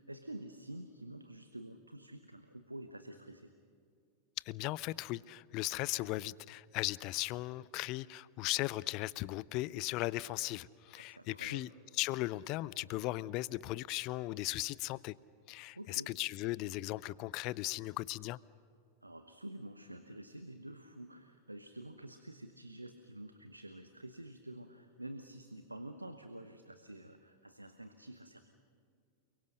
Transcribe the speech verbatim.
Est-ce qu'il y a des signes qui montrent justement tout de suite qu'un propos est assez stressé? Eh bien, en fait, oui, le stress se voit vite. Agitation, cris ou chèvre qui reste groupée et sur la défensive. Et puis, sur le long terme, tu peux voir une baisse de production ou des soucis de santé. Est-ce que OK. tu veux des exemples concrets de signes quotidiens? Alors absolument, je suis intéressé, mais de fou. Bah, justement, quels seraient ces petits gestes qui montrent qu'une chèvre est stressée justement? Même si ce n'est pas longtemps, tu vois? Juste assez, heu, assez instinctif, assez rien.